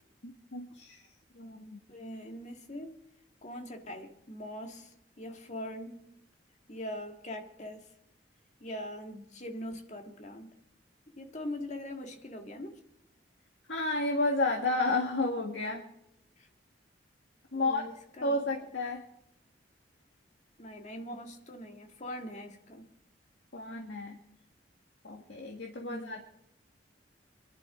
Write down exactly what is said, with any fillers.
अच्छा, ये इनमें से कौन सा टाइप, मॉस या फर्न या कैक्टस या जिम्नोस्पर्म प्लांट? ये तो मुझे लग रहा है मुश्किल हो गया ना। हाँ, ये बहुत ज्यादा हो गया। तो मॉस इसका, हो सकता है। नहीं नहीं, मॉस तो नहीं है, फर्न है इसका। कौन है? ओके, ये तो बहुत ज्यादा।